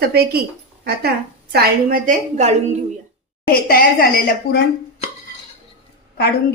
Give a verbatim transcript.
मस्तपैकी आता चाळणीमध्ये गाळून घेऊया. हे तयार झालेलं पुरण काढून